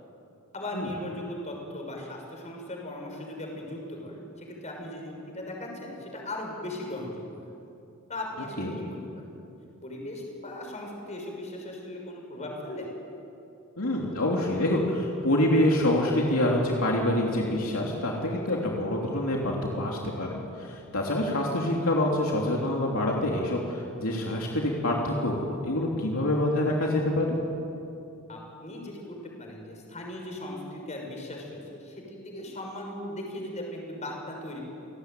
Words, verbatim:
আবার নির্ভরযোগ্য তথ্য বা স্বাস্থ্য সংস্থার পরামর্শ যদি আপনি যুক্ত করেন, সেক্ষেত্রে আপনি যে যুক্তিটা দেখাচ্ছেন সেটা আরও বেশি গ্রহণযোগ্য। তা আপনি পরিবেশ বা সংস্কৃতি এসব বিশ্বাস আসলে কোনো প্রভাব ফেলে? হুম, অবশ্যই। দেখুন, পরিবেশ, সংস্কৃতি আর হচ্ছে পারিবারিক যে বিশ্বাস, তাতে কিন্তু একটা বড় ধরনের পার্থক্য আসতে পারে। তাছাড়া স্বাস্থ্য শিক্ষা বা হচ্ছে সচেতনতা বাড়াতে এসব যে সাংস্কৃতিক পার্থক্যগুলো, এগুলো কিভাবে বজায় রাখা যেতে পারে? আপনি যেটি করতে পারেন যে স্থানীয় যে সংস্কৃতি আর বিশ্বাস রয়েছে সেটির দিকে সম্মান দেখিয়ে যদি আপনি একটি বার্তা তৈরি করেন,